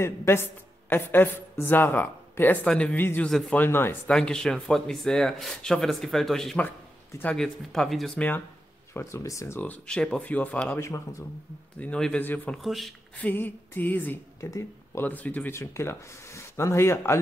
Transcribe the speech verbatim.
Best F F Sarah. P S, deine Videos sind voll nice. Dankeschön, freut mich sehr. Ich hoffe, das gefällt euch. Ich mache die Tage jetzt ein paar Videos mehr. Ich wollte so ein bisschen so Shape of You auf Arabisch machen. So die neue Version von Khush Fi Tizi. Kennt ihr? Wallah, das Video wird schon Killer. Dann hier